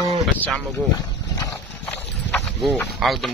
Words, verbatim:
Let's go. Go out the